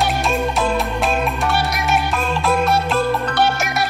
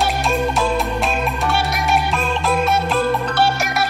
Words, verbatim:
(no speech)